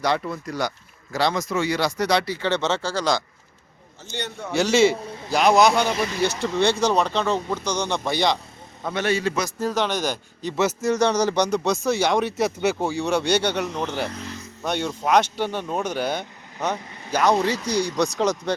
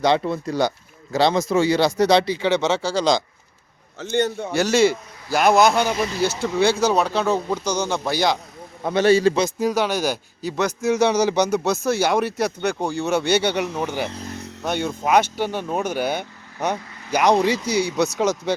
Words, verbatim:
ದಾಟುವಂತಿಲ್ಲ. ಗ್ರಾಮಸ್ಥರು ಈ ರಸ್ತೆ ದಾಟಿ ಈ ಕಡೆ ಬರೋಕ್ಕಾಗಲ್ಲ. ಎಲ್ಲಿ ಯಾವ ವಾಹನ ಬಂದು ಎಷ್ಟು ವೇಗದಲ್ಲಿ ಹೊಡ್ಕೊಂಡು ಹೋಗ್ಬಿಡ್ತದೋ ಅನ್ನೋ ಭಯ. ಆಮೇಲೆ ಇಲ್ಲಿ ಬಸ್ ನಿಲ್ದಾಣ ಇದೆ. ಈ ಬಸ್ ನಿಲ್ದಾಣದಲ್ಲಿ ಬಂದು ಬಸ್ಸು ಯಾವ ರೀತಿ ಹತ್ತಬೇಕು ಇವರ ವೇಗಗಳನ್ನ ನೋಡಿದ್ರೆ, ಇವ್ರ ಫಾಸ್ಟನ್ನು ನೋಡಿದ್ರೆ ಯಾವ ರೀತಿ ಈ ಬಸ್ಗಳು ಹತ್ತಬೇಕು